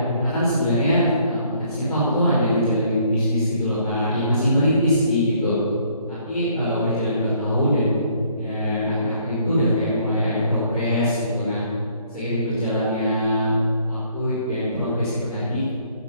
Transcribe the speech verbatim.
Karena kan sebenarnya, eee, potensinya tuh aku tuh ada ngejalanin bisnis gitu loh, Kak, ya masih merintis sih gitu. Tapi, eee, udah jalan dua tahun dan dan akhir-akhir itu udah kayak mulai ada progres gitu. Nah, seiring berjalannya waktu dan progres itu tadi